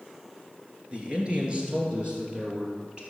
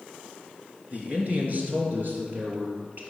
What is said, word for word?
The Indians told us that there were